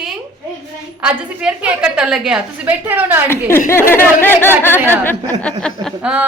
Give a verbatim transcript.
ਅੱਜ ਅਸੀਂ ਫੇਰ ਕੇਕ ਕੱਟਣ ਲੱਗੇ ਆ ਤੁਸੀਂ ਬੈਠੇ ਰਹੋ ਨਾਨਕੇ ਕੇਕ ਕੱਟ ਰਹੇ ਆ